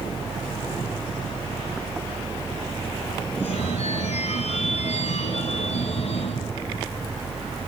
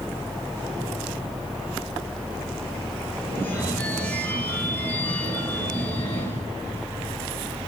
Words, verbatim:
(no speech)